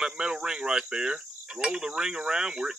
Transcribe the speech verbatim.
That metal ring right there. Roll the ring around where it